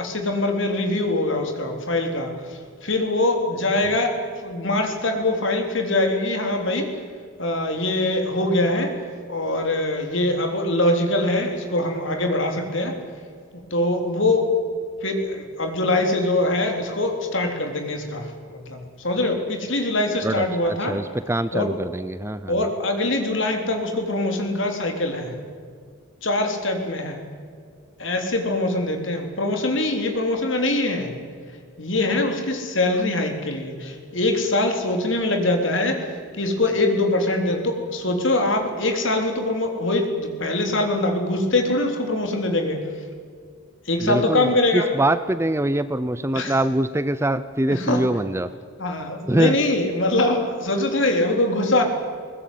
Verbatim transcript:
सितंबर में रिव्यू होगा उसका फाइल का, फिर वो जाएगा मार्च तक वो फाइल फिर जाएगी कि हाँ भाई ये हो गया है और ये अब लॉजिकल है, इसको हम आगे बढ़ा सकते हैं। तो वो फिर अब जुलाई से जो है इसको स्टार्ट कर देंगे इसका, मतलब समझ रहे हो, पिछली जुलाई से स्टार्ट हुआ था, इस पे काम चालू कर देंगे। हाँ हाँ। और अगली जुलाई तक उसको प्रमोशन का साइकिल है, चार स्टेप में है, ऐसे प्रमोशन देते हैं। प्रमोशन नहीं, ये प्रमोशन का नहीं है, ये है उसकी सैलरी हाइक के लिए। एक साल सोचने में लग जाता है कि इसको एक दो परसेंट दे, तो सोचो आप एक साल में तो वही पहले साल बंदा घुसते ही थोड़े उसको प्रमोशन दे देंगे, एक साल तो काम करेगा। किस बात पे देंगे भैया प्रमोशन, मतलब आप घुसते के साथ सीधे सीईओ बन जाओ। हाँ नहीं नहीं, मतलब सोचो तो ये हमको घुसा